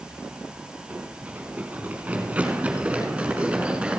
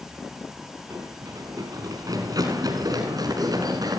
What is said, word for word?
(no speech)